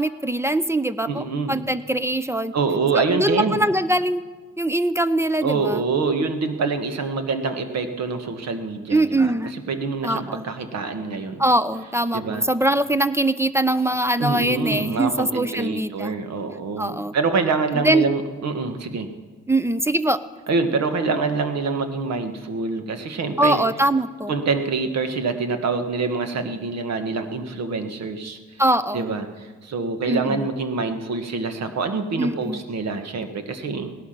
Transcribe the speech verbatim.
May freelancing 'di ba po, Mm. content creation. Oo, So ayun dun pa po din. nanggagaling yung income nila 'di ba? Oo, yun din pala yung isang magandang epekto ng social media 'di ba? Mm. Kasi pwede mo na siyang Oo. pagkakitaan ngayon, Oo, tama 'di po. ba? Sobrang laki ng kinikita ng mga ano ngayon, eh, Mm, mga sa content social creator, media. oo. Oo, Pero kailangan and lang then nilang mm, sige. Mm, sige po. Ayun, pero kailangan lang nilang maging mindful kasi Oo, siyempre tama po. content creator sila, tinatawag nila yung mga sarili nila nga nilang influencers, 'di Oo. ba? So kailangan Mm. maging mindful sila sa kung ano yung Mm. pino-post nila siyempre kasi